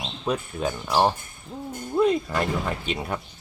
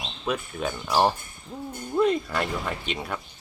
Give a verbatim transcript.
เปิดเถื่อนเอาหาอยู่หากินครับ